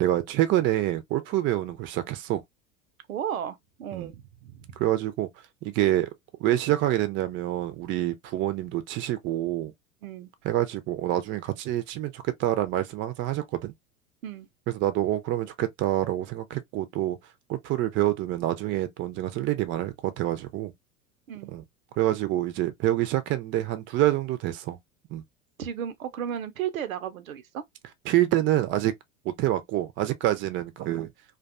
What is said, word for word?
내가 최근에 골프 배우는 걸 시작했어. 우와, 어, 음. 그래가지고 이게 왜 시작하게 됐냐면 우리 부모님도 치시고 응, 해가지고 어, 나중에 같이 치면 좋겠다라는 말씀 항상 하셨거든. 응, 그래서 나도 어, 그러면 좋겠다라고 생각했고 또 골프를 배워두면 나중에 또 언젠가 쓸 일이 많을 것 같아가지고 응. 어, 그래가지고 이제 배우기 시작했는데 한 두 달 정도 됐어. 음. 지금, 어, 그러면은 필드에 나가본 적 있어? 필드는 아직 못 해봤고 아직까지는 그